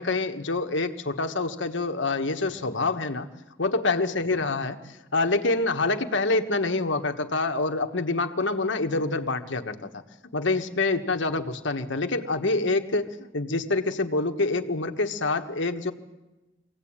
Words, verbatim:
कहीं जो एक छोटा-सा उसका जो अ, ये जो स्वभाव है ना, वो तो पहले से ही रहा है। अ, लेकिन हालाँकि पहले इतना नहीं हुआ करता था और अपने दिमाग को ना वो ना इधर-उधर बाँट लिया करता था। मतलब इस पे इतना ज़्यादा घुसता नहीं था। लेकिन अभी एक जिस तरीके से बोलूँ कि एक उम्र के साथ एक जो